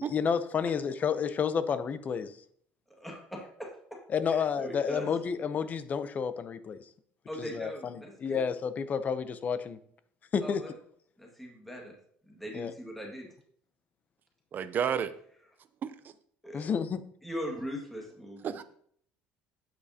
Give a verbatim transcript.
You know what's funny is it show it shows up on replays. And no, uh, the emoji emojis don't show up on replays. Which oh, is, they uh, don't. Funny. Yeah, so people are probably just watching. Oh, that, that's even better. They didn't yeah. see what I did. I got it. You're ruthless, Morgan.